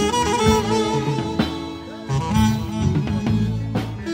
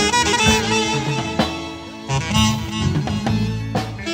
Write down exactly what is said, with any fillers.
(no speech)